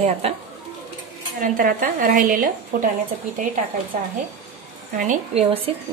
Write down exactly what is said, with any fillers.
आता त्यानंतर आता राहिलेलं फुटाण्याचं पीठही टाकायचं आहे आणि व्यवस्थित